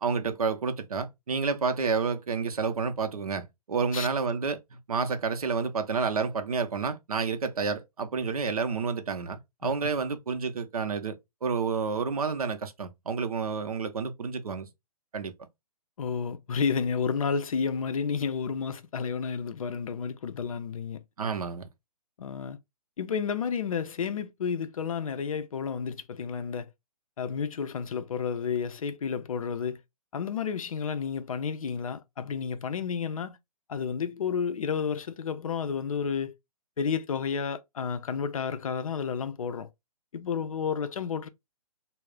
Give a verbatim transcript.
அவங்ககிட்ட கொ குடுத்துட்டா, நீங்களே பார்த்து எவ்வளோக்கு எங்கே செலவு பண்ணணும்னு பார்த்துக்கோங்க. உங்கனால வந்து மாச கடைசியில வந்து பத்து நாள் எல்லாரும் பட்டினியா இருக்கோம்னா, நான் இருக்க தயார். அப்படின்னு சொல்லி எல்லாரும் முன் வந்துட்டாங்கன்னா, அவங்களே வந்து புரிஞ்சுக்கக்கான இது. ஒரு 1 மாதம் தானே கஷ்டம். அவங்களுக்கு உங்களுக்கு வந்து புரிஞ்சுக்குவாங்க. கண்டிப்பா. ஓ! புரியுதுங்க. ஒரு நாள் சிஎம் மாரி நீங்க ஒரு மாசம் தலைவனா இருந்துப்பாருன்ற மாரி குடுத்துடலான்றீங்க. ஆமாங்க. ஆ இப்ப இந்த மாரி இந்த சேமிப்பு இதுக்கெல்லாம் நெறைய இப்போலாம் வந்துருச்சு பார்த்தீங்களா? இந்த அ மியூச்சுவல் ஃபண்ட்ஸ்ல போடுறது, எஸ்ஐபில போடுறது, அந்த மாரி விஷயங்கள்லாம் நீங்க பண்ணியிருக்கீங்களா? அப்படி நீங்க பண்ணியிருந்தீங்கன்னா, அது வந்து இப்போ ஒரு இருபது வருஷத்துக்கு அப்புறம் அது வந்து ஒரு பெரிய தொகையா அ கன்வெர்ட் ஆகறக்காக தான் அதுலலாம் போடுறோம். இப்போ ஒரு ஒரு லட்சம் போட்டு